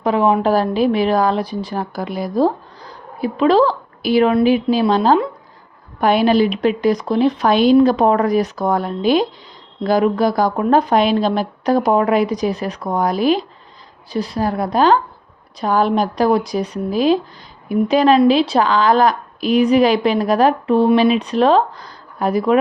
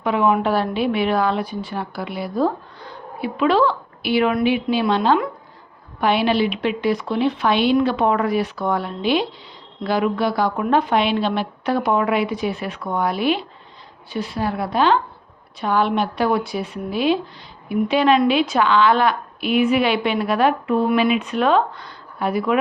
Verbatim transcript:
సూపర్గా ఉంటుందండి, మీరు ఆలోచించనక్కర్లేదు. ఇప్పుడు ఈ రెండింటిని మనం పైన లిడ్ పెట్టేసుకొని ఫైన్గా పౌడర్ చేసుకోవాలండి. గరుగ్గా కాకుండా ఫైన్గా మెత్తగా పౌడర్ అయితే చేసేసుకోవాలి. చూస్తున్నారు కదా, చాలా మెత్తగా వచ్చేసింది. ఇంతేనండి, చాలా ఈజీగా అయిపోయింది కదా, టూ మినిట్స్లో. అది కూడా